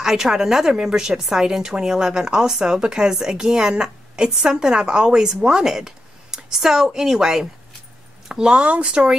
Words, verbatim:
I tried another membership site in twenty eleven also because, again, it's something I've always wanted. So anyway, long story